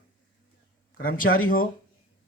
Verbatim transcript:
कर्मचारी हो